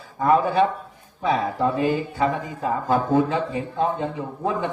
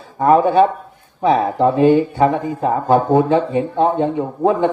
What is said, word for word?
เอานะครับแหมตอนนี้ทางนาทีสามขอบคุณนะเห็นอ้อยังอยู่วุ่น